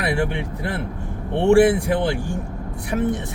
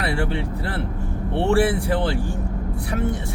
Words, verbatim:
에너빌리티는 오랜 세월 삼